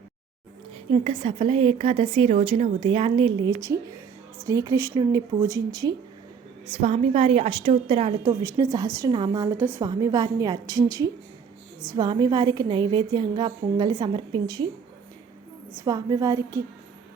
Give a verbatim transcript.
ఇంకా సఫల ఏకాదశి రోజున ఉదయాన్నే లేచి శ్రీకృష్ణుణ్ణి పూజించి స్వామివారి అష్టోత్తరాలతో విష్ణు సహస్రనామాలతో స్వామివారిని అర్చించి స్వామివారికి నైవేద్యంగా పొంగలి సమర్పించి స్వామివారికి